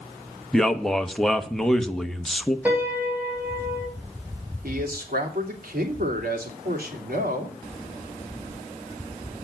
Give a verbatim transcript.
The outlaws laughed noisily and swooped. He is Scrapper the Kingbird, as of course you know.